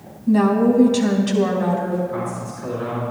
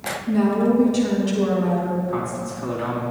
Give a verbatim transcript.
Now we'll return to our matter of